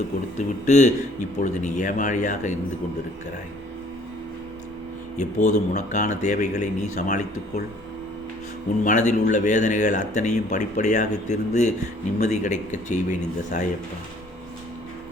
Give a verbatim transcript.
கொடுத்துவிட்டு இப்பொழுது நீ ஏமாளியாக இருந்து கொண்டிருக்கிறாய். எப்போதும் உனக்கான தேவைகளை நீ சமாளித்துக்கொள். உன் மனதில் உள்ள வேதனைகள் அத்தனையும் படிப்படியாக தீர்ந்து நிம்மதி கிடைக்கச் செய்வேன் இந்த சாயப்பா.